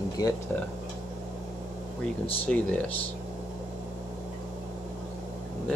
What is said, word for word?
get to where you can see this.